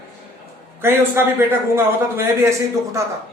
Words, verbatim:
कहीं उसका भी बेटा गूंगा होता तो वह भी ऐसे ही दुख उठाता।